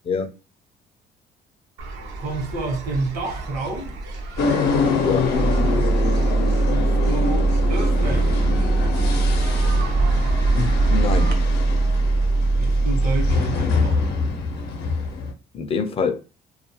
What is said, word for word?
Ja. Kommst du aus dem Dachraum? Ja. Kommst du österreichisch? Nein. Bist du Deutsch? In dem Fall